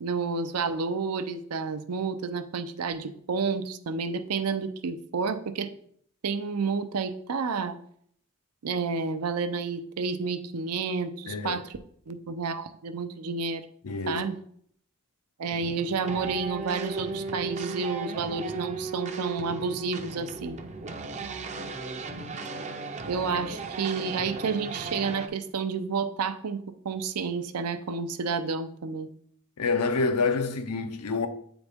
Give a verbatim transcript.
nos valores das multas, na quantidade de pontos também, dependendo do que for, porque tem multa aí que tá é, valendo aí três mil e quinhentos, É, quatro mil reais, é muito dinheiro, isso. sabe? É, e eu já morei em vários outros países e os valores não são tão abusivos assim. Eu acho que aí que a gente chega na questão de votar com consciência, né, como um cidadão também. É, na verdade é o seguinte, eu